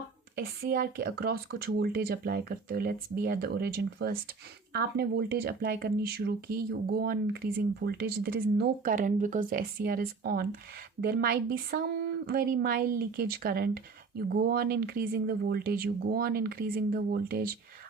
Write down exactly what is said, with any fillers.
S C R के across कुछ voltage apply करते हो, let's be at the origin first, आपने वोल्टेज अप्लाई करनी शुरू की, you go on increasing voltage, there is no current because the S C R is on, there might be some very mild leakage current, you go on increasing the voltage, you go on increasing the voltage,